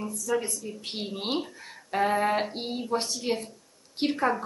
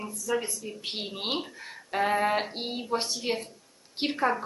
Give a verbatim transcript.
Zrobię sobie peeling i właściwie w kilka